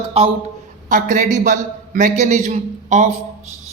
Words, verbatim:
out a credible mechanism of